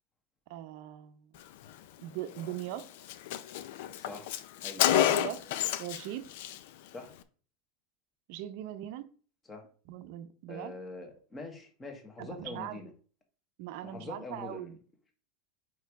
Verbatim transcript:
آآ د دمياط. صح، أيوه. وجيب. صح. جيب دي مدينة؟ صح. ب ب بجد؟ آآ ماشي، ماشي، أنا محافظات مش أو عارفة. مدينة. ما أنا مش محافظات أو عارفة مُدن. أوي.